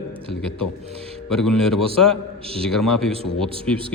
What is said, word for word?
tilga to'q. bir kunlari bo'lsa yigirma pips, o'ttiz pipsga